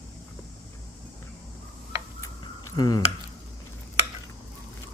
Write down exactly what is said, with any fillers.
อืม